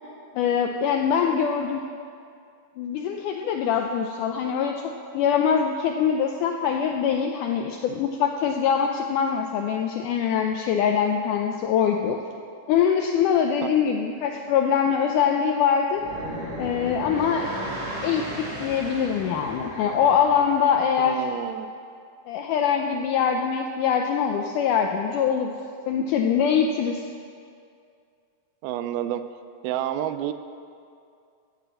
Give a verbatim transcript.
Eee, yani ben gördüm. Bizim kedi de biraz uysal. Hani öyle çok yaramaz bir kedi mi desen hayır değil. Hani işte mutfak tezgâhıma çıkmaz mesela. Benim için en önemli şeylerden bir tanesi oydu. Onun dışında da dediğim gibi birkaç problemli özelliği vardı. Eee, ama eğittik diyebilirim yani. Hani o alanda eğer Anladım. e, herhangi bir yardıma ihtiyacın olursa yardımcı oluruz. Senin kedini de eğitiriz. Anladım. Ya ama bu